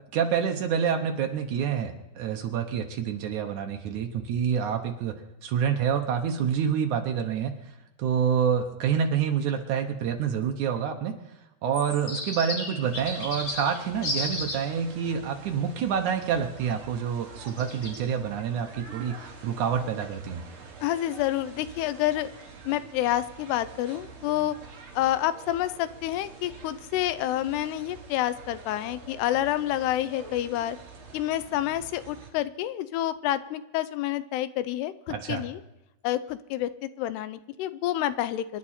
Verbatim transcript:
क्या पहले इससे पहले आपने प्रयत्न किए हैं अ, सुबह की अच्छी दिनचर्या बनाने के लिए? क्योंकि आप एक स्टूडेंट हैं और काफ़ी सुलझी हुई बातें कर रहे हैं। तो कहीं न कहीं मुझे लगता है कि प्रयत्न ज़रूर किया होगा आपने और उसके बारे में कुछ बताएँ और साथ ही ना यह भी बताएँ कि आपकी मुख्य बाधाएँ क्या लगती हैं आपको जो सुबह की दिनचर्या बनाने में आपकी थोड़ी रुकावट पैदा करती हों? हाँ जी, ज़रूर। देखिए, अगर मैं प्रयास की बात करूँ तो अ, आप समझ सकते हैं कि खुद से अ, मैंने ये प्रयास कर पाए हैं कि अलार्म लगाई है कई बार कि मैं समय से उठ कर के जो प्राथमिकता जो मैंने तय करी है खुद के अच्छा। लिए, अ, खुद के व्यक्तित्व बनाने के लिए, वो मैं पहले करूँ।